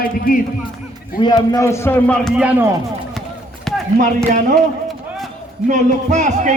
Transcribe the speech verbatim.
We have now Sir Mariano. Mariano, no look past.